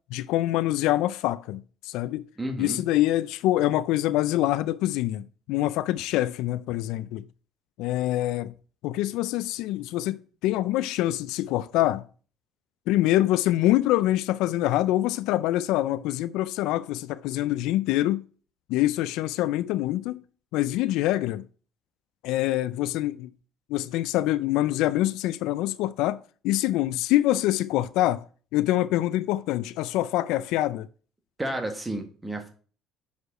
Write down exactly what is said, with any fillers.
de como manusear uma faca, sabe? Isso Uhum. daí é, tipo, é uma coisa basilar da cozinha. Uma faca de chefe, né, por exemplo. É, porque se você se, se você tem alguma chance de se cortar, primeiro você muito provavelmente está fazendo errado, ou você trabalha, sei lá, numa cozinha profissional que você está cozinhando o dia inteiro, e aí sua chance aumenta muito. Mas via de regra, é, você, você tem que saber manusear bem o suficiente para não se cortar. E segundo, se você se cortar, eu tenho uma pergunta importante. A sua faca é afiada? Cara, sim, minha.